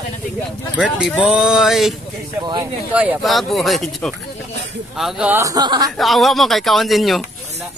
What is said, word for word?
Birthday boy. Baboy joke. Aga. Awa mo kay kaon din nyo.